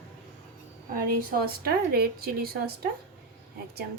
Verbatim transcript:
আর এই সসটা red chilli সসটা এক চামচ